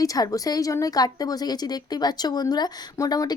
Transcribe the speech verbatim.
ছাড়বো, সেই জন্যই কাটতে বসে গেছি। দেখতেই পাচ্ছ বন্ধুরা মোটামুটি